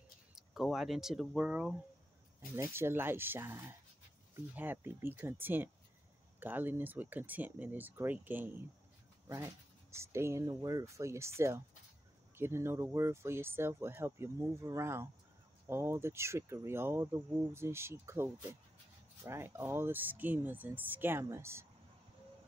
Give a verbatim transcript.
Go out into the world and let your light shine. Be happy. Be content. Godliness with contentment is great gain, right? Stay in the word for yourself. Getting to know the word for yourself will help you move around all the trickery, all the wolves in sheep clothing, right? All the schemers and scammers.